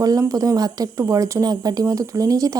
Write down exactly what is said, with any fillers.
করলাম, প্রথমে ভাতটা একটু বড়ের জন্য এক বাটি মতো তুলে নিয়েছি,